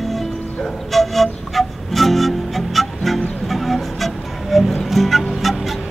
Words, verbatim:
(no speech)